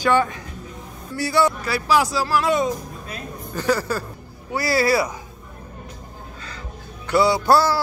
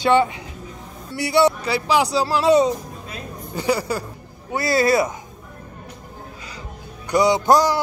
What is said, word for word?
Shot. Amigo, que pasa, mano? We in here. Capone.